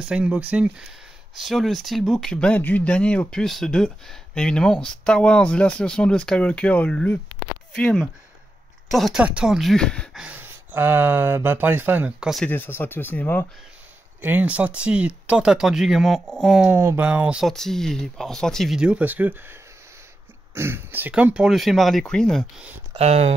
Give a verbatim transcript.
C'est un unboxing sur le steelbook ben, du dernier opus de, évidemment, Star Wars, l'ascension de Skywalker, le film tant attendu euh, ben, par les fans quand c'était sorti au cinéma, et une sortie tant attendue également en, ben, en, sortie, en sortie vidéo, parce que c'est comme pour le film Harley Quinn. Euh,